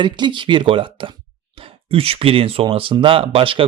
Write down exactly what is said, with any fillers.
bir gol attı. üç birin sonrasında başka